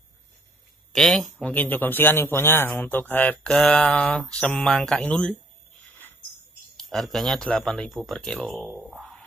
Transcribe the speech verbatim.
Oke, mungkin cukup sekian infonya untuk harga semangka inul. Harganya delapan ribu per kilo.